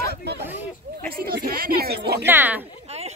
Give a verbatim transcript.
I see those hand hairs. Nah.